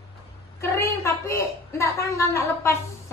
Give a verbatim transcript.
Kering tapi enggak tanggal, enggak lepas.